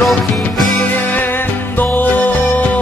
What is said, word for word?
gimiendo.